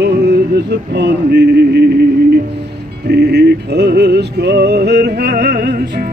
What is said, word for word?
is upon me, because God has